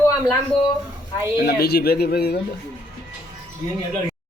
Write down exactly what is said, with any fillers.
આમ લાંબો આ બીજી ભેગી ભેગી કરજો.